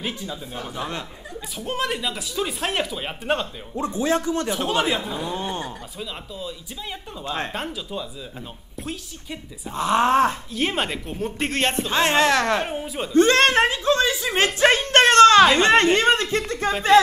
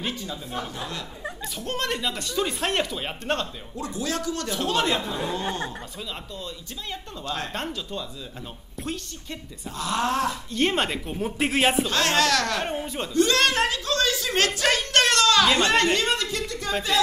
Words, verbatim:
リッチになってんだよ。ダメ。そこまでなんか一人三役とかやってなかったよ。俺五役までやったことある。そこまでやってない。まあそういうの、あと一番やったのは男女問わずあのポイシケってさ、家までこう持っていくやつとか、あれ面白かった。うわ、何この石めっちゃいいんだけど。家まで蹴って買って。